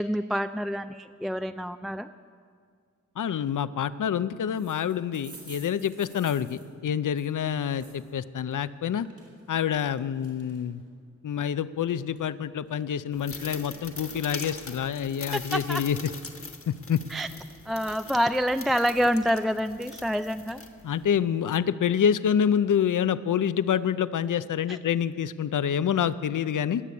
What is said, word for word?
మీ partner గాని ఎవరైనా ఉన్నారా? ఆ! మా పార్ట్నర్ ఉంది కదా! మా ఆవిడుంది. ఏదైనా చెప్పేస్తాను ఆవిడకి. ఏం జరిగినా చెప్పేస్తాను. లేకపోయినా ఆవిడ హ్మ్, మా ఏదో పోలీస్ డిపార్ట్మెంట్‌లో పనిచేసిన మనిషిలాగా మొత్తం కూపీ లాగేస్తుంది. లా అటు చేసి, ఇటు చేసి. ఆ! భార్యలంటే అలాగే ఉంటారు గదండీ సహజంగా. అంటే హ్మ్, అంటే పెళ్లి చేసుకునే ముందు ఏమన్నా పోలీస్ డిపార్ట్మెంట్‌లో పని చేస్తారండి? ట్రైనింగ్ తీసుకుంటారో ఏమో నాకు తెలీదు గానీ